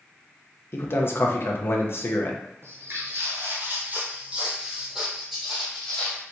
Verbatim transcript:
He put down his coffee cup and lighted a cigarette.